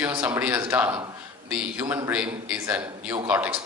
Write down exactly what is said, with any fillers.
Here somebody has done the human brain is a neocortex